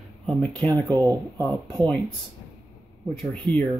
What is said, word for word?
uh, mechanical uh, points, which are here.